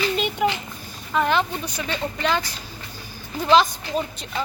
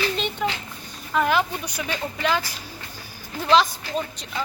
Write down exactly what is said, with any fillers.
літрів, а я буду собі купляти два спорті.